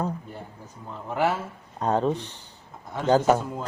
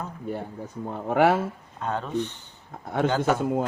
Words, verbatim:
Ya nggak semua orang harus harus ganteng. Bisa semua.